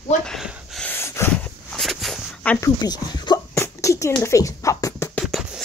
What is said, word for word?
What? I'm poopy. Kick you in the face.